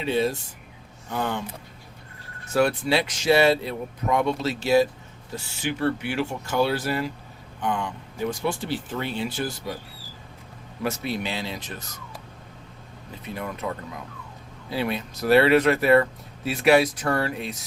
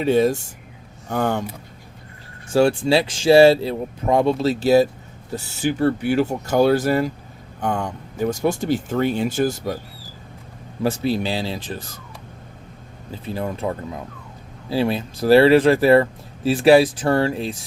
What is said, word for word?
it is. Um, so its next shed, it will probably get the super beautiful colors in. Um, it was supposed to be three inches, but must be man inches, if you know what I'm talking about. Anyway, so there it is right there. These guys turn a